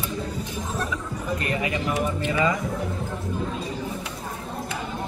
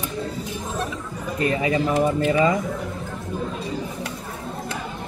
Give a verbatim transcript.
Oke, ayam mawar merah.